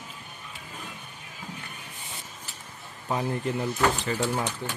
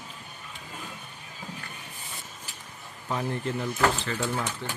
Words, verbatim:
पानी के नल को सेडल मारते